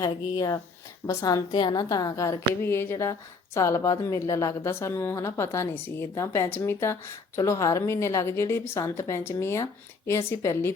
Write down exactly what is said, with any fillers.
ਹੈਗੀ ਆ ਬਸੰਤ ਆ ਨਾ, ਤਾਂ ਕਰਕੇ ਵੀ ਇਹ ਜਿਹੜਾ ਸਾਲ ਬਾਅਦ ਮੇਲਾ ਲੱਗਦਾ ਸਾਨੂੰ ਹੈ ਨਾ ਪਤਾ ਨਹੀਂ ਸੀ। ਇੱਦਾਂ ਪੰਚਮੀ ਤਾਂ ਚਲੋ ਹਰ ਮਹੀਨੇ ਲੱਗ, ਜਿਹੜੀ ਬਸੰਤ ਪੰਚਮੀ ਆ ਇਹ ਅਸੀਂ ਪਹਿਲੀ